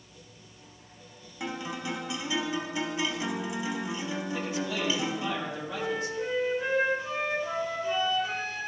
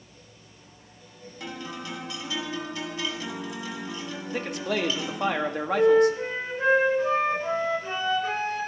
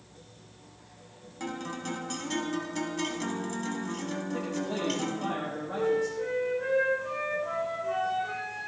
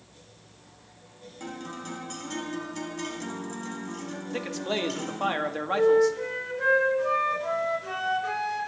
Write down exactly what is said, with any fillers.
thickets blazed with the fire of their rifles.